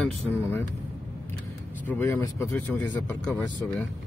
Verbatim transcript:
W mamy. Spróbujemy z Patrycją gdzieś zaparkować sobie.